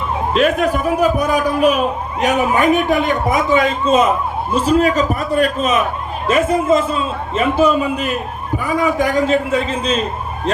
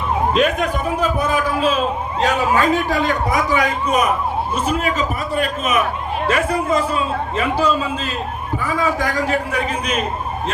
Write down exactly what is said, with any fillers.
దేశ స్వతంత్ర పోరాటంలో ఇవాళ మైనారిటీల యొక్క పాత్ర ఎక్కువ, ముస్లిం యొక్క పాత్ర ఎక్కువ. దేశం కోసం ఎంతో మంది ప్రాణాలు త్యాగం చేయడం జరిగింది.